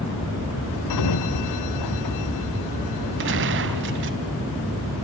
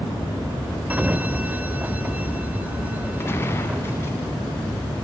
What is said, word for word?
(no speech)